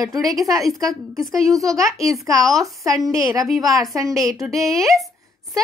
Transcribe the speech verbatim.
Today के साथ इसका किसका यूज होगा? इज का। और संडे, रविवार, संडे, टुडे इज